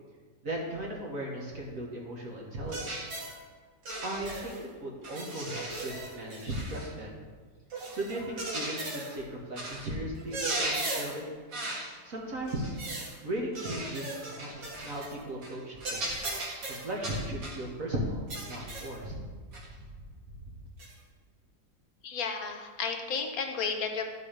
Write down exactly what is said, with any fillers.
That kind of awareness can build emotional intelligence. I think it would also help students manage stress better. So do you think students should take reflection seriously before they start it? Sometimes reading changes how people approach things. Reflection should feel personal, not forced. Yeah, I think ungraded